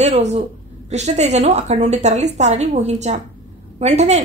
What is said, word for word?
అదే రోజు కృష్ణతేజను అక్కడి నుండి తరలిస్తారని ఊహించాం. వెంటనే